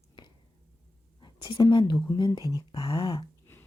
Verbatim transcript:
치즈만 녹으면 되니까